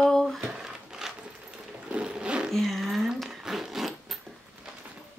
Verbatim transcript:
And